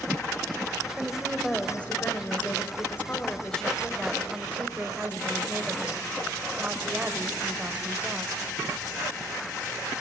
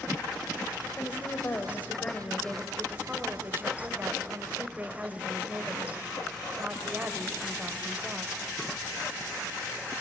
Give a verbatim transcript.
Twenty-three boroughs of Uganda were to the power of Bishop Without twenty-two great houses in his neighborhood, Mount Diaby and Dawson Cross.